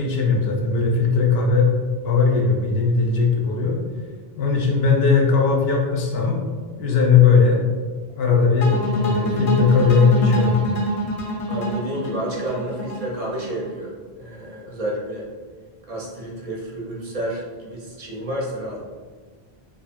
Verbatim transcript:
İçemiyorum zaten. Böyle filtre kahve ağır geliyor. Midemi delecek gibi oluyor. Onun için ben de kahvaltı yapmışsam üzerine böyle arada bir filtre kahve içiyorum. Abi dediğin gibi aç karnına filtre kahve şey yapıyor. Ee, özellikle gastrit, reflü, ülser gibi şeyin varsa